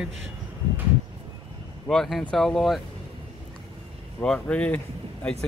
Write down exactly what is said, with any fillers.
Right hand tail light, right rear, eighteen